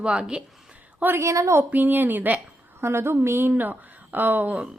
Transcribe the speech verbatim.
ವಾಗಿ ಅವ್ರಿಗೇನೆಲ್ಲ ಒಪಿನಿಯನ್ ಇದೆ ಅನ್ನೋದು ಮೇನ್